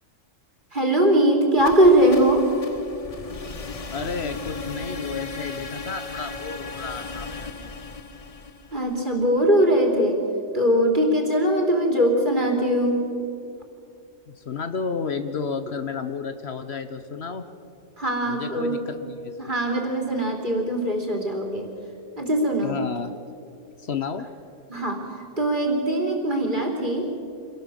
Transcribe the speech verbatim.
Hello मीत, क्या कर रहे हो? अरे कुछ नहीं, वो ऐसे ही बैठा था, थोड़ा बोर हो रहा था मैं। अच्छा, बोर हो रहे थे तो ठीक है, चलो मैं तुम्हें जोक सुनाती हूँ। सुना दो। एक दो अगर मेरा मूड अच्छा हो जाए तो सुनाओ। हाँ मुझे कोई दिक्कत नहीं है तो, इसमें। हाँ मैं तुम्हें सुनाती हूँ, तुम फ्रेश हो जाओगे। अच्छा सुनो। हाँ, सुनाओ। हाँ, तो एक दिन एक महिला थी।